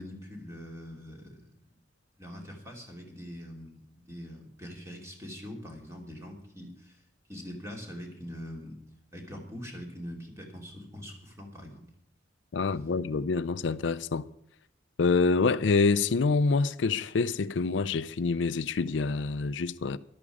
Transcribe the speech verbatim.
manipulent euh, leur interface avec des, euh, des périphériques spéciaux, par exemple des gens qui, qui se déplacent avec, une, avec leur bouche, avec une pipette en, sou- en soufflant, par exemple. Ah, ouais, je vois bien, non, c'est intéressant. Euh, ouais, et sinon, moi, ce que je fais, c'est que moi, j'ai fini mes études il y a juste